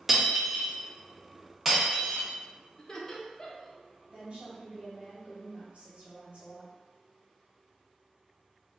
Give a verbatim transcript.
Then shall he be a man good enough, said Sir Launcelot.